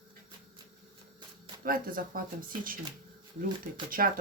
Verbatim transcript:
Давайте захватимо січень, лютий, початок.